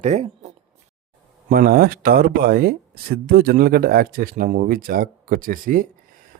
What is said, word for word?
అంటే మన star boy Siddhu జనరల్గా యాక్ట్ చేసిన మూవీ జాక్ వచ్చేసి